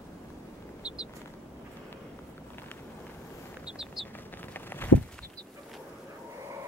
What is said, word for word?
(no speech)